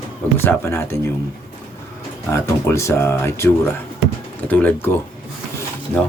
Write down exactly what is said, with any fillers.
pag-usapan natin yung uh, tungkol sa itsura. Katulad ko, no?